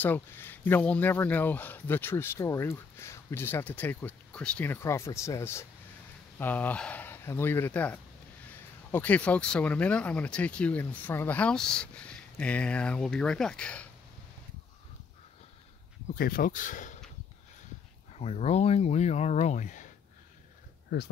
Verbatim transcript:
So, you know, we'll never know the true story. We just have to take what Christina Crawford says uh, and leave it at that. Okay, folks, so in a minute, I'm going to take you in front of the house, and we'll be right back. Okay, folks, are we rolling? We are rolling.